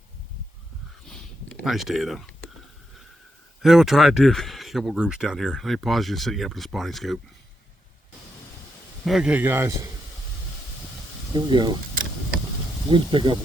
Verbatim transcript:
Nice day though. Hey, we'll try to do a couple groups down here. Let me pause you and set you up with a spotting scope. Okay guys, here we go. Winds pick up